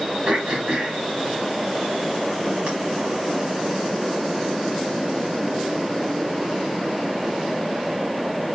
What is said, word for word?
(no speech)